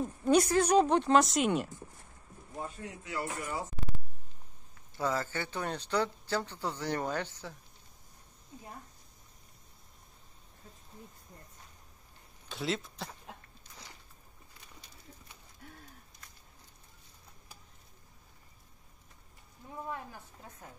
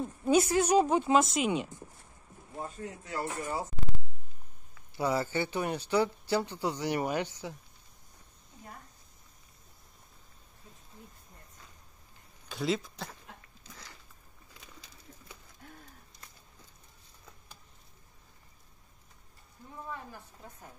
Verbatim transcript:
не свежо будет в машине. В машине-то я убирался. Так, Ритуня, что тем ты тут занимаешься? Я хочу клип снять. Клип? Намываем нашу красавицу.